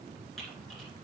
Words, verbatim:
(no speech)